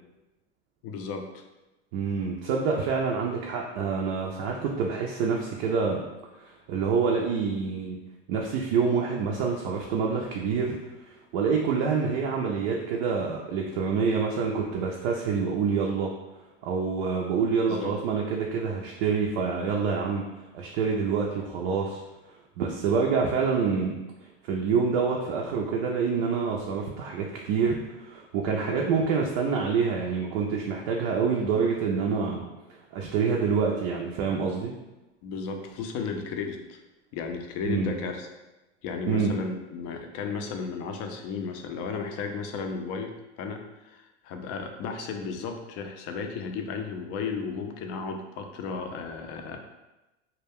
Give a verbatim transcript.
بالضبط. إمم، تصدّق فعلًا عندك حق، أنا ساعات كنت باحس نَفْسي كده اللي هو ألاقي نَفْسي في يوم واحد مثلًا صرفت مبلغ كبير، وألاقي كُلّها إن هي عمليات كده إلكترونية مثلًا كنت باستسهل باقول يالّا، أو باقول يالّا خلاص ما بالضبط. أنا كده، كده هاشتري فيالّا يا عم أشتري دلوقتي وخلاص، بس بارجع فعلًا في اليوم دوّة في آخره كده ألاقي إن أنا صرفت حاجات كتير، وكان حاجات ممكن أستنى عليها، يعني ما كنتش محتاجها أوي لدرجة إن أنا أشتريها دلوقتي يعني، فاهم قصدي؟ بالضبط، خصوصًا الcredit، يعني الcredit ده إمم، كارثة. يعني إمم، مثلًا ما كان مثلًا من عشر سنين مثلًا لو أنا محتاج مثلًا موبايل، فأنا هابقى باحسب بالضبط حساباتي هاجيب أنهي موبايل، وممكن أقعد فترة آآ